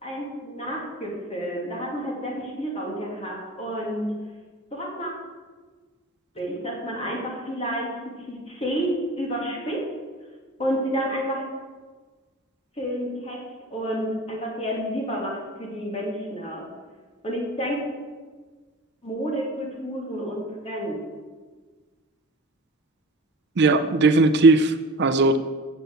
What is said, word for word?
einen nachgefilmt. Da hat man halt sehr viel Spielraum gehabt. Und sowas macht es, dass man einfach vielleicht Klischees überspitzt und sie dann einfach Film, Text und einfach realisierbar macht für die Menschen. Und ich denke, Mode, Kulturen und Trends. Ja, definitiv. Also